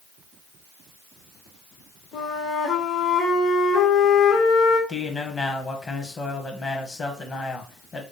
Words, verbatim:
Do you know now what kind of soil that man of self-denial, that